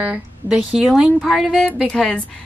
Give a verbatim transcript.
the healing part of it, because